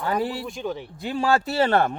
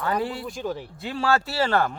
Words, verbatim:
आणि उशीर होत आहे. जी माती आहे ना